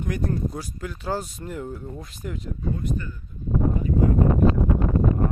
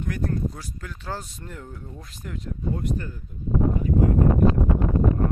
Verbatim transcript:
Митинг көрсөтпөй турабыз. Эмне офисте же? Офисте.